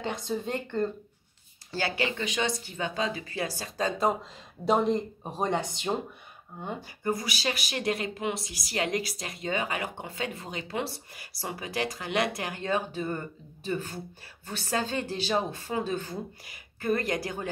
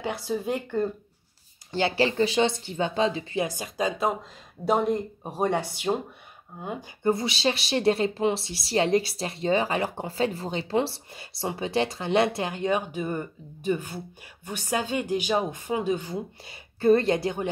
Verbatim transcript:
percevez qu'il y a quelque chose qui ne va pas depuis un certain temps dans les relations, hein, que vous cherchez des réponses ici à l'extérieur, alors qu'en fait vos réponses sont peut-être à l'intérieur de, de vous. Vous savez déjà au fond de vous qu'il y a des relations